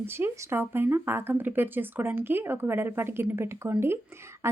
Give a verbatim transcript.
Stove పైన పాకం prepare చేసుకోవడానికి ఒక వెడల్పాటి గిన్నె పెట్టుకోండి.